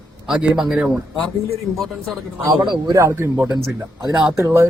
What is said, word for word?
ആ ഗെയിം അങ്ങനെ പോകണം. അവിടെ ഒരാൾക്കും ഇമ്പോർട്ടൻസ് ഇല്ല. അതിനകത്തുള്ള